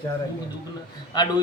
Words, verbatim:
આ